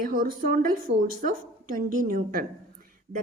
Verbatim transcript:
a horizontal force of twenty Newton. The